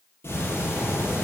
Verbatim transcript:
(no speech)